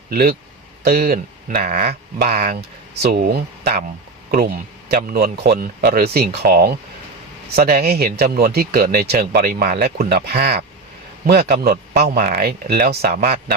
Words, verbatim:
ลึกตื้นหนาบางสูงต่ำกลุ่มจำนวนคนหรือสิ่งของแสดงให้เห็นจำนวนที่เกิดในเชิงปริมาณและคุณภาพเมื่อกำหนดเป้าหมายแล้วสามารถน